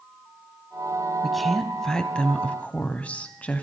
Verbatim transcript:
We can't fight them, of course, Jeff